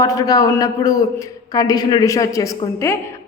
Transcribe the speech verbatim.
వాటర్గా ఉన్నప్పుడు conditioner discharge చేసుకుంటే